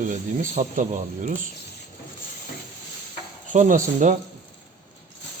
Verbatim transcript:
verdiğimiz hatta bağlıyoruz. Sonrasında